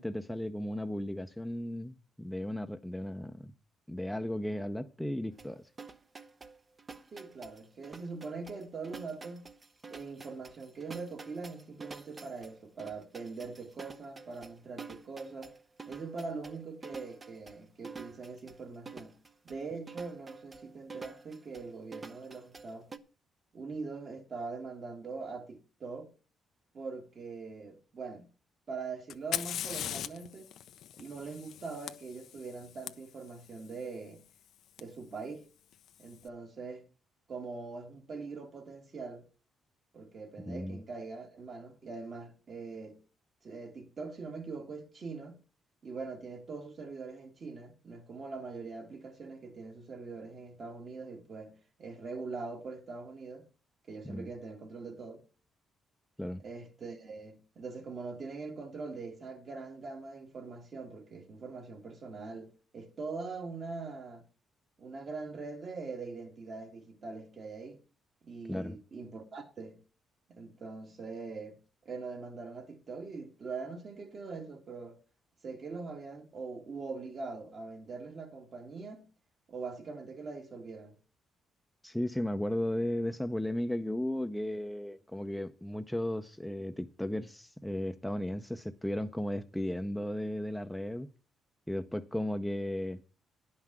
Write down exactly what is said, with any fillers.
te, te sale como una publicación de una, de una de algo que hablaste y listo, así. Sí, claro, es que se supone que todos los datos e información que ellos recopilan es simplemente para eso, para venderte cosas, para mostrarte cosas. Eso es para lo único que, que, que utilizan esa información. De hecho, no sé si te enteraste que el gobierno de los Estados Unidos estaba demandando a TikTok porque, bueno, para decirlo más coloquialmente, no les gustaba que ellos tuvieran tanta información de, de su país. Entonces, como es un peligro potencial, porque depende de quién caiga en manos, y además eh, TikTok, si no me equivoco, es chino, y bueno, tiene todos sus servidores en China, no es como la mayoría de aplicaciones que tienen sus servidores en Estados Unidos y pues es regulado por Estados Unidos, que ellos siempre quieren tener control de todo. Claro. Este, eh, entonces, como no tienen el control de esa gran gama de información, porque es información personal, es toda una, una gran red de, de identidades digitales que hay ahí, y claro. importante. Entonces, eh, nos demandaron a TikTok y todavía no sé en qué quedó eso, pero sé que los habían o, u obligado a venderles la compañía o básicamente que la disolvieran. Sí, sí, me acuerdo de, de esa polémica que hubo, que como que muchos eh, TikTokers eh, estadounidenses se estuvieron como despidiendo de, de la red y después como que